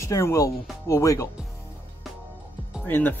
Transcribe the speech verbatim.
steering wheel will wiggle. In the